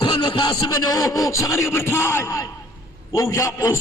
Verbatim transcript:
Kono Kasimeno, Sagari Batai. Oh, yeah, oh.